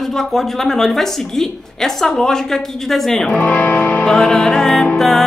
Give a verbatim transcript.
do acorde de Lá menor. Ele vai seguir essa lógica aqui de desenho.